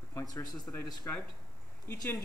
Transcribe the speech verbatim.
point sources that I described. Each